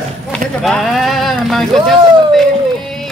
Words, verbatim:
Nah, mangkuknya seperti ini.